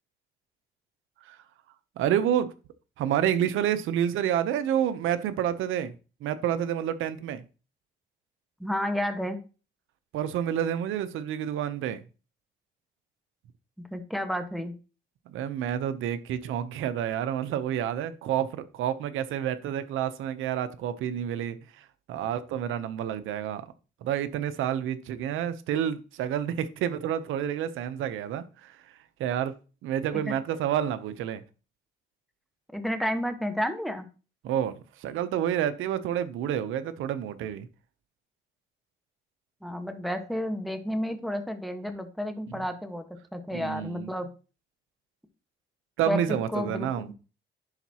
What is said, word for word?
अरे वो हमारे इंग्लिश वाले सुनील सर याद है जो मैथ में पढ़ाते थे, मैथ पढ़ाते थे मतलब टेंथ में। हाँ याद है। परसों मिले थे मुझे सब्जी की दुकान पे। तो क्या बात हुई? अरे मैं तो देख के चौंक गया था यार, मतलब वो याद है कॉप कॉप में कैसे बैठते थे क्लास में कि यार आज कॉपी नहीं मिली, आज तो मेरा नंबर लग जाएगा। पता है इतने साल बीत चुके हैं, स्टिल शक्ल देखते मैं थोड़ा थोड़ी देर के लिए सहम सा गया था कि यार मेरे से कोई इतने मैथ का सवाल ना पूछ ले। इतने टाइम बाद पहचान लिया? ओ, शक्ल तो वही रहती है, बस थोड़े बूढ़े हो गए थे, थोड़े मोटे भी। हाँ बट वैसे देखने में ही थोड़ा सा डेंजर लगता है, लेकिन पढ़ाते बहुत अच्छा थे यार, हम्म। मतलब तब नहीं टॉपिक समझते को थे ना ग्रुप। हम।